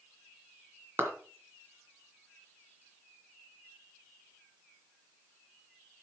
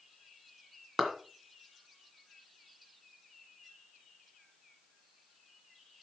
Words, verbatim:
(no speech)